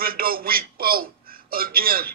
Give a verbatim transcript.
even though we fought against